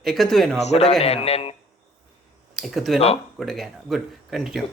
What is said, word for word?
එකතු වෙනවා ගොඩ ගැහෙනවා එකතු වෙනවා ගොඩ ගැහෙනවා good continue